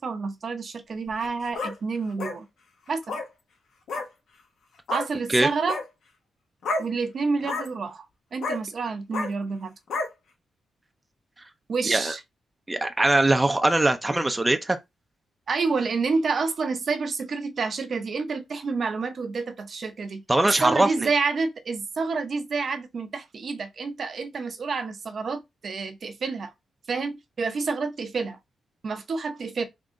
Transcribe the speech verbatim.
ونفترض الشركة دي معاها اتنين مليون مثلا، حصلت اوكي ثغرة والاتنين مليار دول راحوا، انت المسؤول عن الاتنين مليار دول هتدفع وش؟ يعني يعني انا اللي هخ... انا اللي هتحمل مسؤوليتها. ايوه، لان انت اصلا السايبر سيكيورتي بتاع الشركه دي، انت اللي بتحمي المعلومات والداتا بتاعت الشركه دي. طب انا مش الثغره دي عرفني ازاي عدت الثغره دي ازاي عدت من تحت ايدك؟ انت انت مسؤول عن الثغرات، آه، تقفلها، فاهم؟ يبقى في ثغرات تقفلها، مفتوحه بتقفلها،